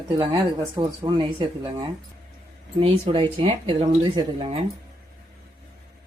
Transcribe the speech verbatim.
சேர்த்துக்கலாங்க. அதுக்கு ஃபஸ்ட்டு ஒரு ஸ்பூன் நெய் சேர்த்துக்கலாங்க. நெய் சூடாயிடுச்சுங்க. இதில் முந்திரி சேர்த்துக்கலாங்க.